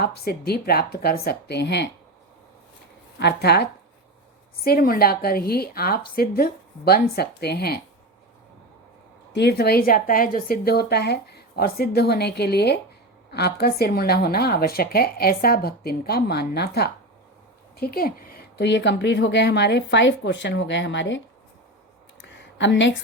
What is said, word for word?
आप सिद्धि प्राप्त कर सकते हैं। अर्थात सिर मुंडाकर ही आप सिद्ध बन सकते हैं। तीर्थ वही जाता है जो सिद्ध होता है, और सिद्ध होने के लिए आपका सिर मुंडा होना आवश्यक है, ऐसा भक्तिन का मानना था। ठीक है, तो ये कंप्लीट हो गए हमारे फाइव क्वेश्चन हो गए हमारे। अब नेक्स्ट